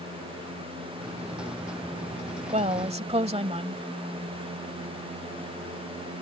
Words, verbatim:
Well, I suppose I'm on.